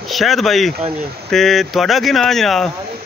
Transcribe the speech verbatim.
शायद भाई। हाँ जी। ते तुहाडा की नाम जनाब?